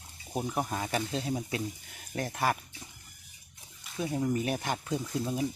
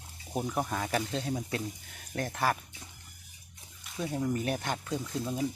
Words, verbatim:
คนเข้าหากันเพื่อให้มันเป็นแร่ธาตุเพื่อให้มันมีแร่ธาตุเพิ่มขึ้นว่างั้น